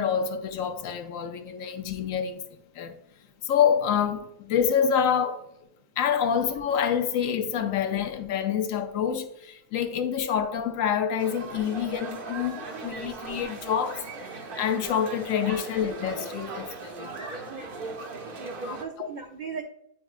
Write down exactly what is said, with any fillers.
also the jobs are evolving in the engineering sector. So um, this is a, and also I'll say it's a balan- balanced approach. Like in the short term, prioritizing EV can quickly quickly create jobs and shock the traditional industries as well. Obviously, nowadays